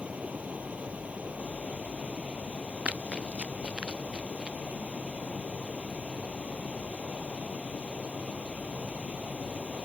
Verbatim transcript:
(no speech)